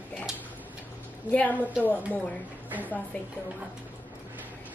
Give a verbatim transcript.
Okay. Yeah, I'm gonna throw up more if I fake throw up.